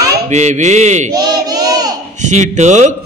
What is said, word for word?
baby. Baby. She took